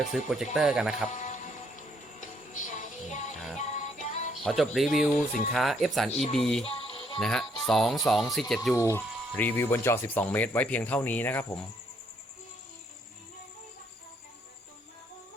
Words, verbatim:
ซื้อโปรเจคเตอร์กันนะครับขอจบรีวิวสินค้า Epson อี บี นะฮะ สองสองสี่เจ็ดยู รีวิวบนจอสิบสองเมตรไว้เพียงเท่านี้นะครับผม